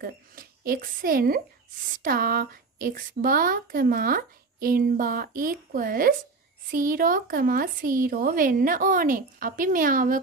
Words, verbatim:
xn star x bar comma n bar equals zero comma zero වෙන්න ඕනේ. අපි මෙයාව